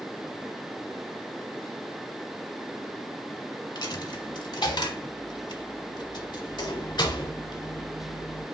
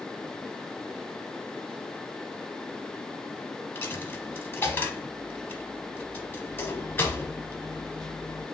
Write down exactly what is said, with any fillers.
(no speech)